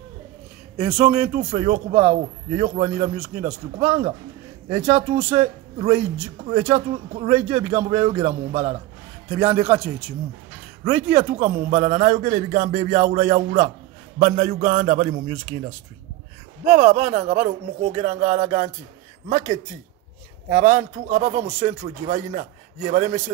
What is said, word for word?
ensonga entuufu ey'okubaawo yeyokulwanira music industry kubanga ekyatuuse Rage ebigambo byayogera mu mbalala tebyandeka kyekimu. Rage yatuuka mu mbalala n'ayogera ebigambo ebyawula yawula bannayuganda bali mu music industry. Baba abaana nga bali mu kwogera ng'alaga nti maketi abantu abava mu central gye bayina ye balemese